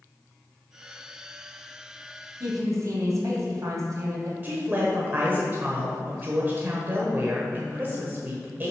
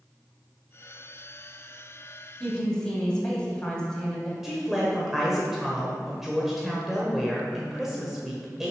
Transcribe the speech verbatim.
You can see in his face, he finds it too, that the She fled from Isaac Tuttle of Georgetown, Delaware, in Christmas week,